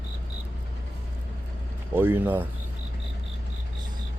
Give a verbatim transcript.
oyuna